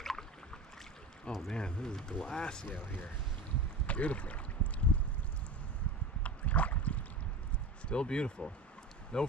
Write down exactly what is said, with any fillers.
Oh man, this is glassy out here. Beautiful. Still beautiful. No